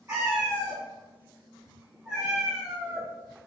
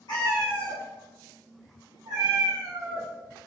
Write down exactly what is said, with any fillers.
(no speech)